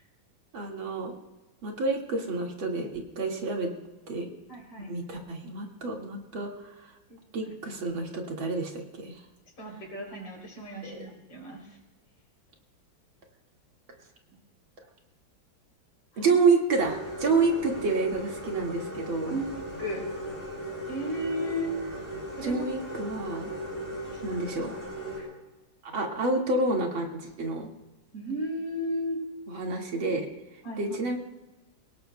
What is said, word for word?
あのマトリックスの人で一回調べてはいはい。みたらマトマトリックスの人って誰でしたっけ？ちょっと待ってくださいね。私も今調べてます。ジョン・ウィックだ。ジョン・ウィックっていう映画が好きなんですけど、ジョン・ウィック、えー、ジョン・ウィックは何でしょう、あアウトローな感じのお話で、でちなみに